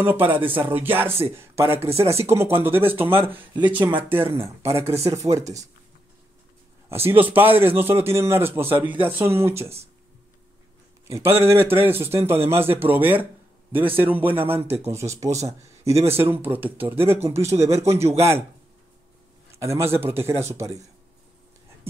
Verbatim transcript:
para desarrollarse, para crecer, así como cuando debes tomar leche materna para crecer fuertes. Así los padres no solo tienen una responsabilidad, son muchas. El padre debe traer el sustento, además de proveer, debe ser un buen amante con su esposa y debe ser un protector, debe cumplir su deber conyugal, además de proteger a su pareja.